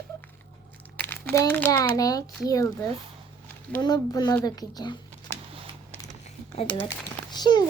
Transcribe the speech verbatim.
rengarenk yıldız. Bunu buna dökeceğim. Hadi bak. Şimdi